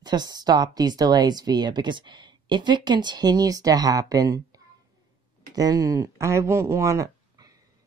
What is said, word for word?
to stop these delays via, because if it continues to happen, then I won't want to,